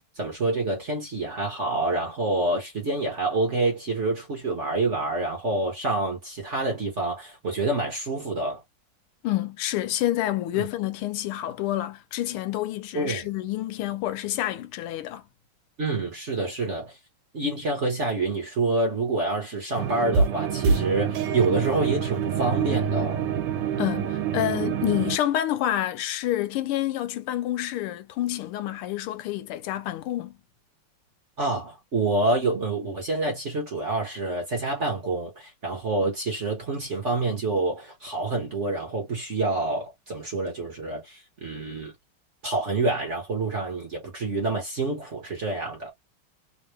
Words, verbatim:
怎么说，这个天气也还好，然后时间也还 OK，其实出去玩一玩，然后上其他的地方，我觉得蛮舒服的。嗯，是，现在五月嗯，份的天气好多了，之前都一直是对。阴天或者是下雨之类的。嗯，是的，是的，阴天和下雨，你说如果要是上班儿的话，其实有的时候也挺不方便的。嗯，呃，你上班的话是天天要去办公室通勤的吗？还是说可以在家办公？啊，我有，呃，我现在其实主要是在家办公，然后其实通勤方面就好很多，然后不需要怎么说呢，就是嗯，跑很远，然后路上也不至于那么辛苦，是这样的。